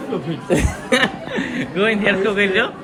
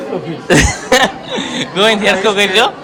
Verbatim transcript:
Go in here, go in here.